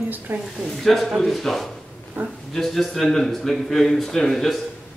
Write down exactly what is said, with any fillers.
Just trying to. Just do this down. Huh? Just, just strengthen this. Like if you are strengthening, just